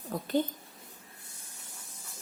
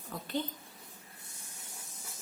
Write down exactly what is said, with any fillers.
Oke.